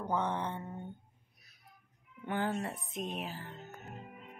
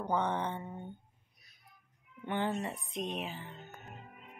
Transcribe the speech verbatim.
One. Well, let's see.